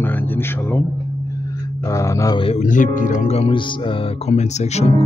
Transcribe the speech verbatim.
nanjye ni Shalom nawe unyibwira ngaho muri comment section.